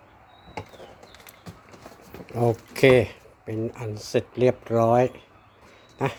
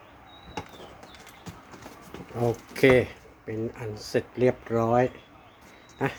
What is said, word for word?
โอเคเป็นอันเสร็จเรียบร้อยนะ